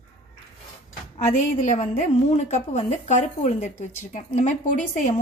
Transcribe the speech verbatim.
அதே இதில் வந்து மூணு கப்பு வந்து கருப்பு உளுந்து எடுத்து வச்சுருக்கேன். இந்த மாதிரி பொடி செய்யும்